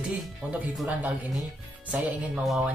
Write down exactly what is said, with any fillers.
Jadi untuk hiburan kali ini saya ingin mewawancara